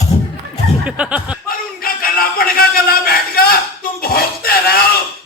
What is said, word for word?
पर उनका गला पड़ेगा, गला बैठेगा, तुम भोगते रहो।